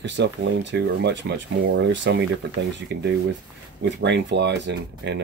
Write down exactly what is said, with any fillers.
yourself a lean-to, or much much more. There's so many different things you can do with with rain flies and and